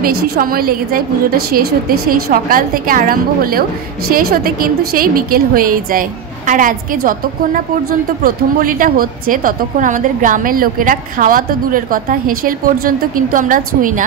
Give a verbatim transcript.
বেশি সময় লেগে যায় পুজোটা শেষ হতে। সেই সকাল থেকে আরম্ভ হলেও শেষ হতে কিন্তু সেই বিকেল হয়েই যায়। আর আজকে যতক্ষণ না পর্যন্ত প্রথম বলিটা হচ্ছে ততক্ষণ আমাদের গ্রামের লোকেরা খাওয়া তো দূরের কথা, হেঁসেল পর্যন্ত কিন্তু আমরা ছুঁই না।